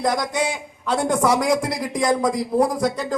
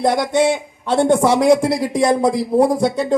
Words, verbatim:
അതൊക്കെ അതിന്റെ സമയത്തിന് കിട്ടിയാൽ മതി. മൂന്ന് സെക്കൻഡ്